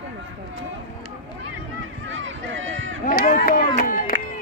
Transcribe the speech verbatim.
Bravo,